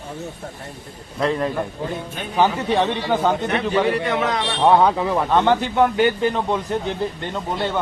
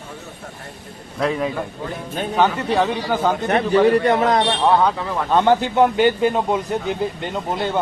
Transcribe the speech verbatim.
નહીં નહીં નહીં શાંતિથી આવી રીતના શાંતિથી હા હા તમે આમાંથી પણ બે જ બેનો બોલશે જે બેનો બોલે એવા